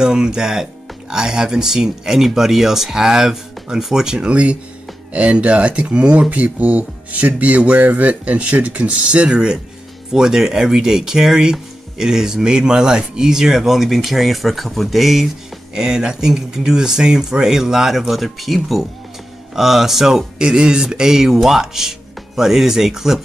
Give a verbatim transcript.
film that I haven't seen anybody else have, unfortunately, and uh, I think more people should be aware of it and should consider it for their everyday carry. It has made my life easier. I've only been carrying it for a couple days, and I think it can do the same for a lot of other people. Uh, so it is a watch, but it is a clip